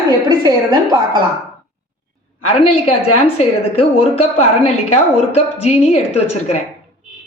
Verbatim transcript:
எப்படி செய்கிறதுன்னு பார்க்கலாம். அரைநெல்லிக்காய் ஜாம் செய்கிறதுக்கு ஒரு கப் அரைநெல்லிக்காய் ஒரு கப் ஜீனி எடுத்து வச்சுருக்கிறேன்.